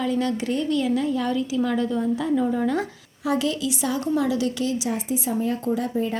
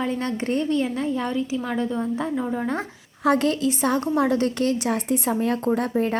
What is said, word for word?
ಕಾಳಿನ ಗ್ರೇವಿಯನ್ನು ಯಾವ ರೀತಿ ಮಾಡೋದು ಅಂತ ನೋಡೋಣ. ಹಾಗೆ ಈ ಸಾಗು ಮಾಡೋದಕ್ಕೆ ಜಾಸ್ತಿ ಸಮಯ ಕೂಡ ಬೇಡ.